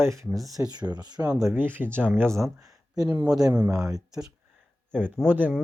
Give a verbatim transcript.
Wi-Fi'mizi seçiyoruz. Şu anda Wi-Fi cam yazan benim modemime aittir. Evet, modemimi